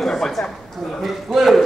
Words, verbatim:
Blue.